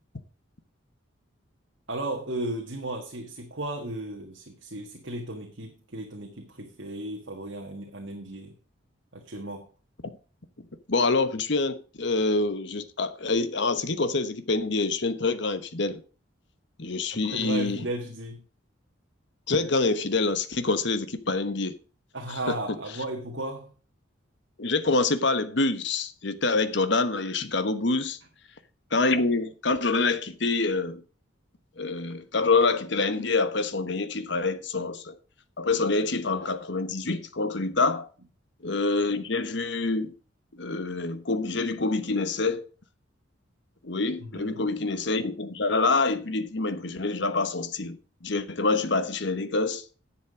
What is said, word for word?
Alors, euh, dis-moi, c'est c'est quoi, euh, c'est c'est c'est quelle est ton équipe, quelle est ton équipe préférée, favori en, en N B A actuellement? Bon, alors, je suis un, euh, je- ah, euh, en ce qui concerne les équipes N B A, je suis un très grand infidèle. Je Un très grand suis infidèle, je dis. très grand infidèle en ce qui concerne les équipes N B Ah, A. ah, à moi et pourquoi? J'ai commencé par les Bulls. J'étais avec Jordan et Chicago Bulls. Quand, il- quand Jordan a quitté, euh, euh, quand Jordan a quitté la N B A après son dernier titre avec son, son- après son dernier titre en quatre-vingt-dix-huit contre Utah, euh, j'ai vu, euh, Kobe, j'ai vu Kobe qui naissait. Oui, j'ai vu Mhm. Kobe qui naissait. Il était déjà là et puis il m'a impressionné déjà par son style. Directement, je suis parti chez les Lakers.